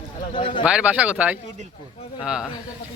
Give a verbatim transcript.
ভাইয়ের বাসা কোথায়? হ্যাঁ